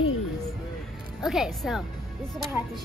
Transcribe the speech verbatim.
Okay, so this is what I had to show.